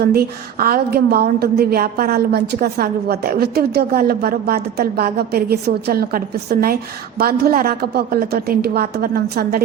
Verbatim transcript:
ఉంది, ఆరోగ్యం బాగుంటుంది, వ్యాపారాలు మంచిగా సాగిపోతాయి. వృత్తి ఉద్యోగాల్లో బరువు బాధ్యతలు బాగా పెరిగే సూచనలు కనిపిస్తున్నాయి. బంధువుల రాకపోకలతో ఇంటి వాతావరణం సందడి